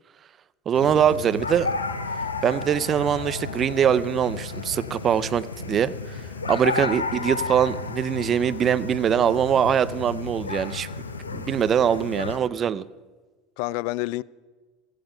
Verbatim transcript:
O zaman daha güzel. Bir de ben bir de lise zamanında işte Green Day albümünü almıştım. Sırf kapağı hoşuma gitti diye. American Idiot falan ne dinleyeceğimi bilen, bilmeden aldım ama hayatımın albümü oldu yani. Hiç bilmeden aldım yani ama güzeldi. Kanka ben de Link